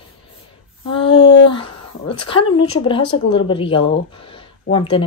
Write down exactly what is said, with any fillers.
Uh, it's kind of neutral, but it has like a little bit of yellow warmth in it.